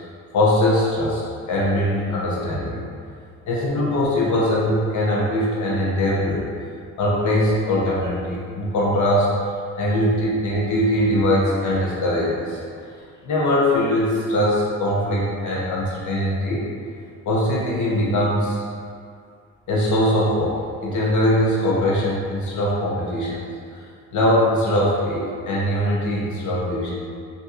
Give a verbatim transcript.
fosters trust, and builds understanding. A simple positive person can uplift an entire group, workplace, or community. In contrast, negativity, negativity divides and discourages. In a world filled with stress, conflict, and uncertainty, positive thinking becomes a source of hope. It encourages cooperation instead of competition, love instead of hate, and unity instead of division.